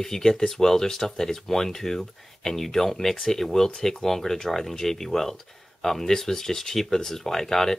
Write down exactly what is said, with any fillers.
If you get this welder stuff that is one tube and you don't mix it, it will take longer to dry than J B Weld. Um, this was just cheaper, this is why I got it.